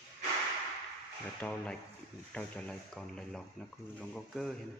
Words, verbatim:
là trâu lại trâu trở lại còn lại lọt nó cứ không có cơ hết.